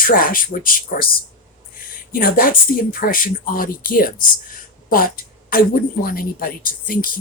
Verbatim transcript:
trash, which, of course, you know, that's the impression Audie gives. But I wouldn't want anybody to think he